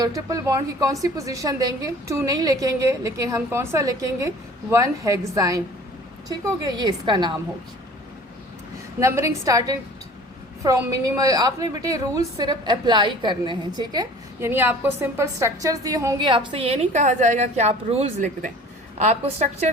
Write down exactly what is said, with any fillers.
तो triple bond की कौन सी पोजीशन देंगे, टू नहीं लिखेंगे, लेकिन हम कौन सा लिखेंगे, वन हेक्साइन। ठीक हो गया, ये इसका नाम होगी। नंबरिंग स्टार्टेड फ्रॉम मिनिमल, आपने बेटे रूल्स सिर्फ अप्लाई करने हैं, ठीक है। यानी आपको सिंपल स्ट्रक्चर्स दिए होंगे, आपसे ये नहीं कहा जाएगा कि आप रूल्स लिख दें, आपको स्ट्रक्चर